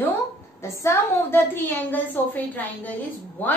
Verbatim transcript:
No, the sum of the three angles of a triangle is one